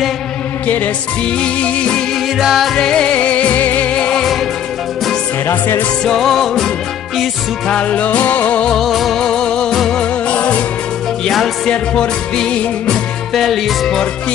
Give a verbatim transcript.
que respiraré. Serás el sol y su calor, y al ser por fin feliz por ti,